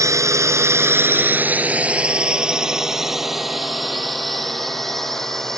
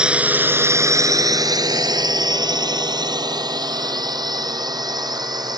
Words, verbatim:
(no speech)